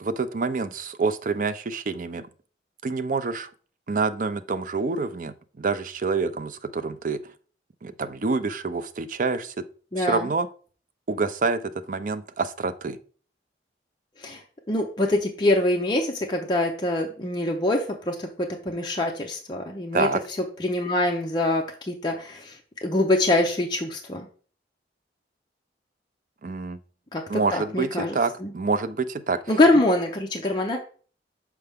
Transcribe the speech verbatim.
вот этот момент с острыми ощущениями. Ты не можешь на одном и том же уровне, даже с человеком, с которым ты э, там любишь его, встречаешься, все Да. равно угасает этот момент остроты. Ну, вот эти первые месяцы, когда это не любовь, а просто какое-то помешательство, и мы это Так, все принимаем за какие-то глубочайшие чувства. м, Как-то может так, мне быть и так, кажется. может быть и так. Ну, гормоны, короче, гормональная